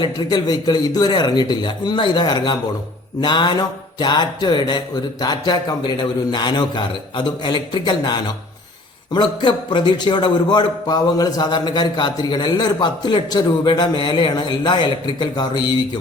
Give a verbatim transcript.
Electrical vehicle ഇതുവരെ ഇറങ്ങിയിട്ടില്ല. ഇന്ന് ഇതാ ഇറങ്ങാൻ പോണു. നാനോ, ടാറ്റയുടെ ഒരു ടാറ്റ കമ്പനിയുടെ ഒരു നാനോ കാറ്, അതും ഇലക്ട്രിക്കൽ നാനോ. നമ്മളൊക്കെ പ്രതീക്ഷയോടെ ഒരുപാട് പാവങ്ങൾ സാധാരണക്കാർ കാത്തിരിക്കണം. എല്ലാം ഒരു പത്ത് ലക്ഷം രൂപയുടെ മേലെയാണ് എല്ലാ ഇലക്ട്രിക്കൽ കാറും ഇ വിക്കും.